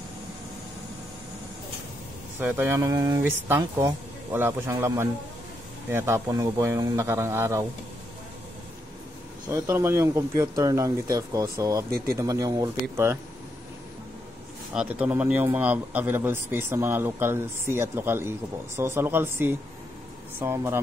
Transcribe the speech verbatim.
So ito yung waste tank ko, wala po siyang laman, tinatapon ko po yung nakarang araw. So ito naman yung computer ng D T F ko, so updated naman yung wallpaper. At ito naman yung mga available space ng mga local C at local E ko po. So sa local C, so marami